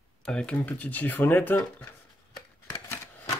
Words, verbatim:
avec une petite chiffonnette.